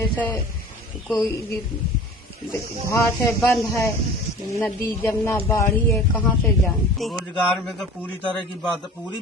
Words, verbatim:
ऐसा कोई घाट है, बंद है, नदी जमुना बाढ़ी है, कहाँ से जाएं? रोजगार में तो पूरी तरह की बात पूरी